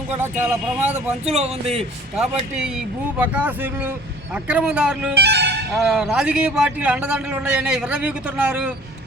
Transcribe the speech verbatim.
కూడా చాలా ప్రమాద పంచులో ఉంది. కాబట్టి ఈ భూ బకాసురులు, అక్రమదారులు, రాజకీయ పార్టీలు అండదండలు ఉన్నాయని విర్రవీగుతున్నారు.